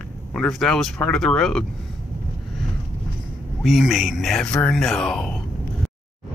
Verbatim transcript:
Wonder if that was part of the road. We may never know.